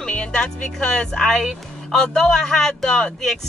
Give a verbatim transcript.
me, and that's because I, although I had the the